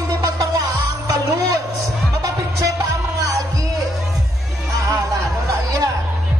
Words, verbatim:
Hindi magtanga ang balloons. Mapapicture pa ang mga agi. Ah, ano na yan?